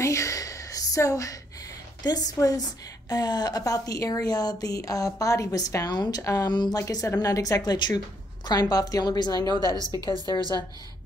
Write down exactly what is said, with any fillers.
So this was uh, about the area the uh, body was found. Um, like I said, I'm not exactly a true crime buff. The only reason I know that is because there's a